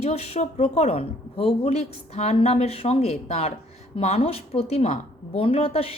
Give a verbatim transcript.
নিজস্ব প্রকরণ ভৌগোলিক স্থান নামের সঙ্গে তার মানস প্রতিমা বনলতা